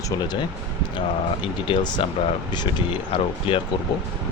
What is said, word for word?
চলে যায়। In details আমরা বিষয়টি আরও ক্লিয়ার করব।